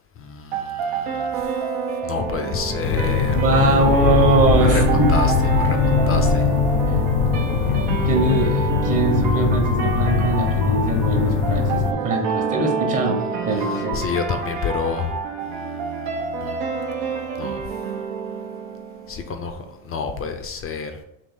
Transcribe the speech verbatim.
No puede ser. Vamos. Me remontaste, me remontaste. ¿Quién, quién sufrió Francisco Franco en la presidencia de Luis Francisco Franco? Usted lo escuchaba, pero... Sí, yo también, pero... No. No. Sí conozco. No puede ser.